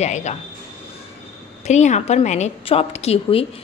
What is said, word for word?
जाएगा। फिर यहाँ पर मैंने चॉप्ड की हुई